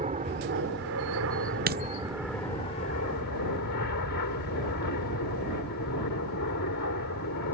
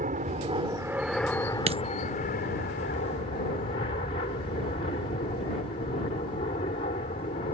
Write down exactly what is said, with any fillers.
(no speech)